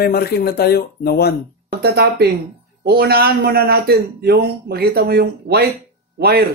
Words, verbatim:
May marking na tayo na one. Pagtatapping, uunahan muna natin yung makita mo yung white wire.